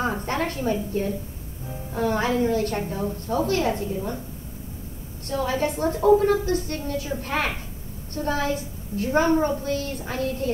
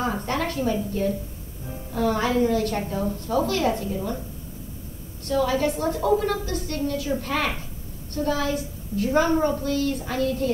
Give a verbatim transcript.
Ah, that actually might be good. Uh, I didn't really check though, so hopefully that's a good one. So I guess let's open up the signature pack. So guys, drum roll please. I need to take a